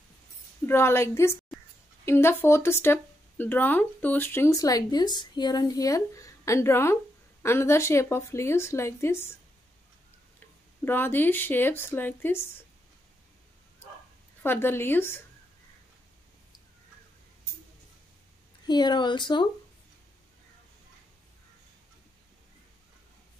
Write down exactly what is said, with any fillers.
Draw like this. In the fourth step, draw two strings like this here and here, and draw another shape of leaves like this. Draw these shapes like this for the leaves. Here also.